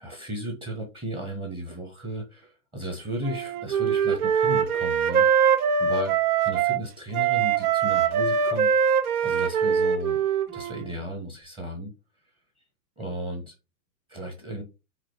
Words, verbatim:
Ja, Physiotherapie einmal die Woche, also das würde ich das würde ich vielleicht noch hinbekommen, ne? Wobei so 'ne Fitnesstrainerin, die zu mir nach Hause kommt, also das wäre so das wäre ideal, muss ich sagen. Und vielleicht irgend